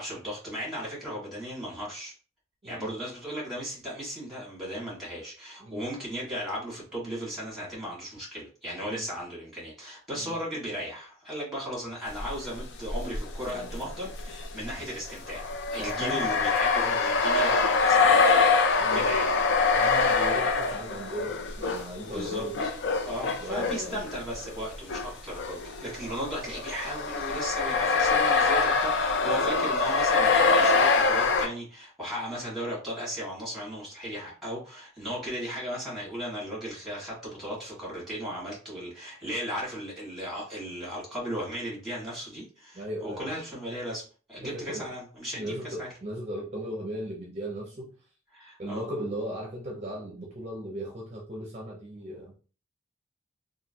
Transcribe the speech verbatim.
والضغط، مع ان على فكره هو بدنيا ما انهارش. يعني برضه الناس بتقول لك ده ميسي، ده ميسي ده بدنيا ما انتهاش، وممكن يرجع يلعب له في التوب ليفل سنه سنتين ما عندوش مشكله، يعني هو لسه عنده الامكانيات. بس هو الراجل بيريح، قال لك بقى خلاص انا انا عاوز امد عمري في الكوره قد ما اقدر من ناحيه الاستمتاع. الجيل اللي بيحب الجيل اللي بالظبط اه فبيستمتع بس بوقته مش اكتر. لكن رونالدو هتلاقيه بيحاول ولسه بيقفل سنه زياده، هو فاكر ان هو مثلا تاني وحقق مثلا دوري ابطال اسيا مع النصر، مع انه مستحيل يحققه، ان هو كده دي حاجه مثلا هيقول انا الراجل خدت بطولات في قارتين وعملت اللي هي اللي عارف الالقاب الوهميه اللي بيديها لنفسه دي، ايوه وكلها مش ماليه رسم. جبت كاس عالم مش هديك كاس عالم. ناس الارقام الوهميه اللي بيديها لنفسه، اللقب اللي هو عارف انت بتاع البطوله اللي بياخدها كل سنه دي